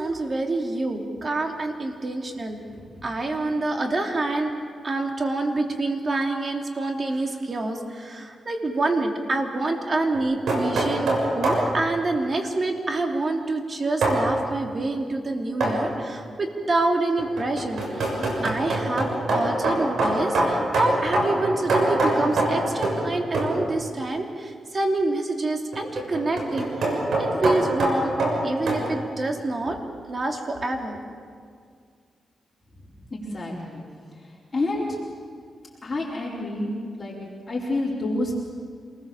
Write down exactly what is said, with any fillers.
sounds very you, calm and intentional. I, on the other hand, am torn between planning and spontaneous chaos. Like one minute I want a neat vision board, and the next minute I want to just laugh my way into the new year without any pressure. I have also noticed how everyone suddenly becomes extra kind around this time, sending messages and reconnecting. It feels warm even if it does not last forever. Exactly. And I agree, like, I feel those